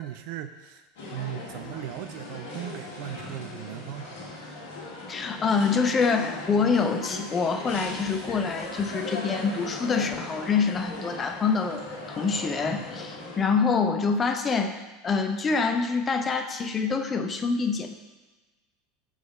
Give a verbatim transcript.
你是嗯怎么了解到东北贯彻的语言方法？嗯，就是我有其我后来就是过来就是这边读书的时候，认识了很多南方的同学，然后我就发现，呃，居然就是大家其实都是有兄弟姐妹。